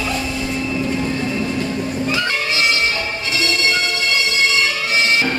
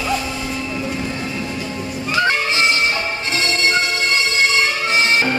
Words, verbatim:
(no speech)